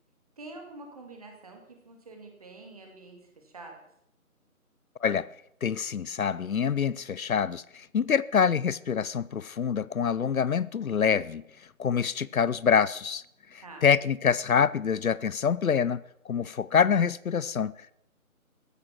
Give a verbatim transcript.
Tem alguma combinação que funcione bem em ambientes fechados? Olha, tem sim, sabe? Em ambientes fechados, intercale respiração profunda com alongamento leve, como esticar os braços. Tá. Técnicas rápidas de atenção plena, como focar na respiração,